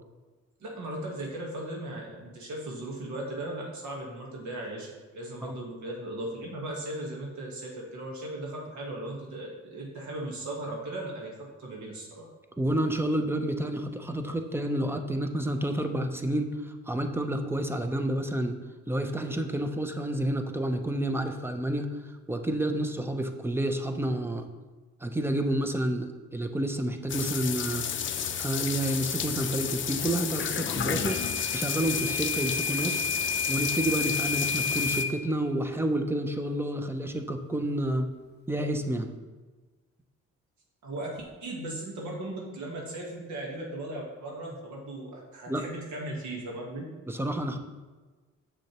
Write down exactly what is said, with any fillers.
لأ، مرتب زي كده الفترة دي ما أنت شايف الظروف الوقت ده، لأ صعب إن المرتب ده يعيشك، لازم برضه اه. المكافآت بالإضافة، يا إما بقى تسافر زي ما أنت تسافر كده، وأنا شايف إن ده خطوة حلوة لو أنت ت أنت حابب السفر أو كده، لأ هي خطوة جميلة الصراحة. وانا ان شاء الله البلان بتاعي حاطط حاطط خطه، يعني لو قعدت هناك مثلا ثلاث اربع سنين وعملت مبلغ كويس على جنب، مثلا لو يفتح لي شركه هنا في مصر انزل هنا، طبعا هيكون ليا معارف في المانيا، واكيد ليا ناس صحابي في الكليه اصحابنا، اكيد اجيبهم مثلا اللي يكون لسه محتاج مثلا آه، آه، يمسكوا مثلا فريق في التيم، كل واحد بقى يحتاج خبراته يشغلهم في الشركه يمسكوا ناس، ونبتدي بقى نسعى ان احنا تكون شركتنا، واحاول كده ان شاء الله اخليها شركه تكون آه، ليها اسم يعني. هو أكيد، بس أنت برضه ممكن لمّا تسافر أنت يعجبك الوضع برّه، فبرضه لا هتحب تكمّل فيه، فاهم قصدي؟ بصراحه انا